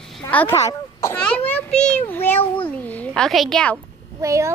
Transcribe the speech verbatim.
Okay. I will be Willie. Okay, go. Will